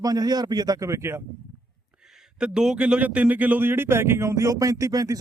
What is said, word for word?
ਪੰਜ ਹਜ਼ਾਰ ਰੁਪਏ ਤੱਕ ਵਿਕਿਆ। ਤੇ ਦੋ ਕਿਲੋ ਜਾਂ ਤਿੰਨ ਕਿਲੋ ਦੀ ਜਿਹੜੀ ਪੈਕਿੰਗ ਆਉਂਦੀ ਉਹ ਪੈਂਤੀ ਪੈਂਤੀ